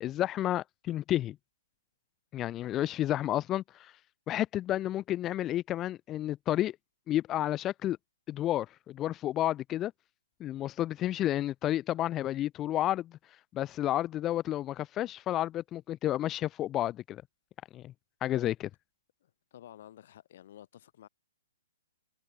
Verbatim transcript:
الزحمة تنتهي، يعني ما يبقاش في زحمة أصلا. وحتة بقى إن ممكن نعمل إيه كمان، إن الطريق يبقى على شكل أدوار أدوار فوق بعض كده، المواصلات بتمشي، لأن الطريق طبعا هيبقى ليه طول وعرض، بس العرض دوت لو ما كفاش فالعربيات ممكن تبقى ماشية فوق بعض كده، يعني حاجة زي كده. طبعا عندك حق، يعني انا اتفق معاك.